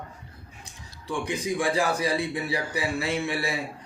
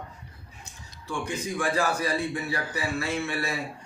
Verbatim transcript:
तो किसी वजह से अली बिन यकतैन नहीं मिले